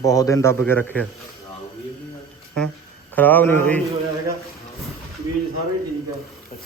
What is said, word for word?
ਬਹੁਤ ਦਿਨ ਦੱਬ ਕੇ ਰੱਖਿਆ ਹਾਂ ਖਰਾਬ ਨਹੀਂ ਹੋਈ ਹੋਇਆ ਹੈਗਾ ਬੀਜ ਸਾਰੇ ਠੀਕ ਹੈ।